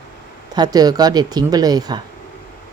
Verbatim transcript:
ถ้าเจอก็เด็ดทิ้งไปเลยค่ะ